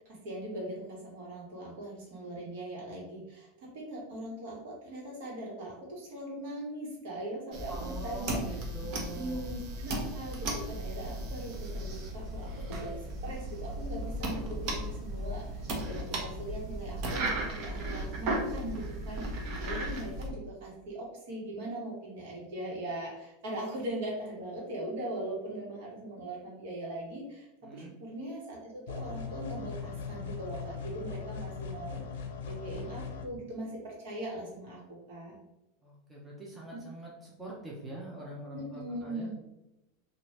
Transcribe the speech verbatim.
Kasihan juga gitu Kak sama orang tua aku harus ngeluarin biaya lagi. Tapi nge orang tua aku ternyata sadar Kak, aku tuh selalu nangis Kak yang sampai aku bertanya, Oh gitu. mmm, "Kenapa?" Gitu kan. Akhirnya aku baru cerita kalau aku tuh lagi stres gitu, aku nggak bisa nutupi ini semua, dan aku kasih lihat nilai aku tuh nggak ada makan gitu kan. Akhirnya mereka juga kasih opsi, "Gimana mau pindah aja?" Ya karena aku udah nggak tahan banget, ya udah walaupun memang harus mengeluarkan biaya lagi, tapi Mhm. syukurnya saat itu tuh orang tua nggak melepaskan gitu loh Kak. Jadi mereka masih mau jagain aku gitu, masih percayalah sama aku Kak. Oke, berarti sangat-sangat suportif ya orang orang tua Kakak ya? Mhm.